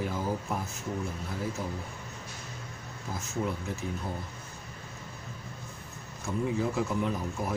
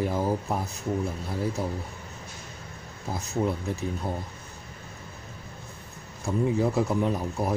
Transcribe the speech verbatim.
有白富倫喺呢度，白富倫嘅電荷。咁如果佢咁樣流過去。